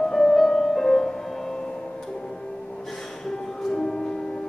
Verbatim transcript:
(no speech)